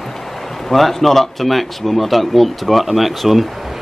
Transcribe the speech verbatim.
Well, that's not up to maximum. I don't want to go up to maximum.